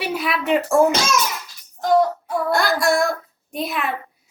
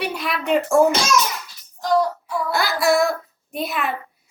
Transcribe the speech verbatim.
have their own. Uh oh. They have